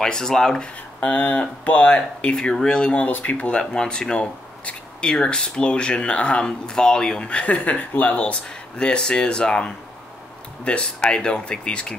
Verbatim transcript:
twice as loud. Uh, but if you're really one of those people that wants, you know, ear explosion um, volume levels, this is um, this. I don't think these can